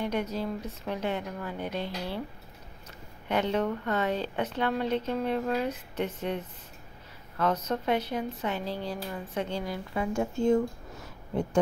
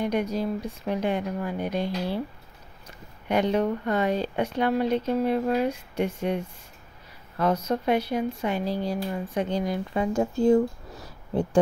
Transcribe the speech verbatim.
रजीम बिस्मिल्लाहिर्रहमानिर्रहीम। Hello hi अस्सलाम वालेकुम viewers, this is house of fashion signing in once again in front of you with the